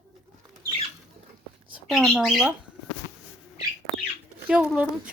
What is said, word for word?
Subhanallah. Yavrularım